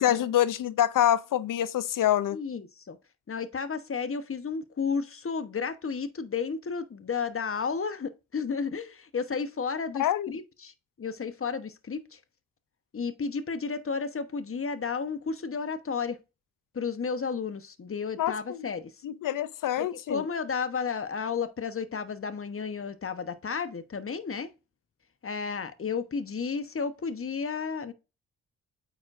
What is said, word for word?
Você ajudou eles a lidar com a fobia social, né? Isso. Na oitava série, eu fiz um curso gratuito dentro da, da aula. Eu saí fora do É, script. Eu saí fora do script e pedi para a diretora se eu podia dar um curso de oratória para os meus alunos de nossa, oitava séries. Porque interessante. como eu dava a aula para as oitavas da manhã e oitava da tarde também, né? É, eu pedi se eu podia